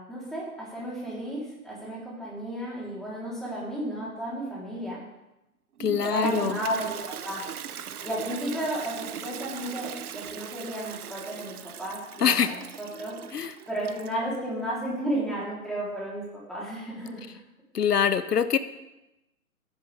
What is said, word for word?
no sé, hacerme feliz, hacerme compañía y bueno, no solo a mí, ¿no? A toda mi familia. Era mi Claro. madre, mi papá. Y al principio, al principio solamente los que no querían mascotas de mis papás y a nosotros, pero al final los que más se encariñaron creo fueron mis papás. Claro, creo que